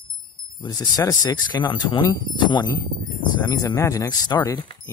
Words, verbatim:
What is this? Set of six came out in twenty twenty. So that means Imaginext started